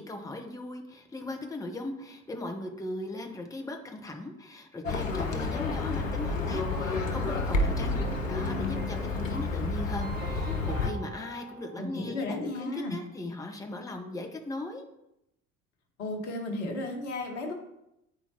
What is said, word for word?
Câu hỏi vui liên quan tới cái nội dung để mọi người cười lên rồi cái bớt căng thẳng, rồi chơi trò chơi nhóm nhỏ mang tính hợp tác, không có yêu cầu cạnh tranh, đó để giúp cho cái không khí nó tự nhiên hơn. Một khi mà ai cũng được lắng Mình nghe hiểu rồi và đó được khuyến khích á, nha. thì họ sẽ mở lòng, dễ kết nối. OK, mình hiểu rồi đó nha. Mấy